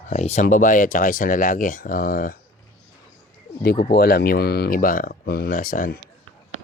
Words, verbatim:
uh, isang babae at saka isang lalaki. Uh, Hindi ko po alam yung iba kung nasaan.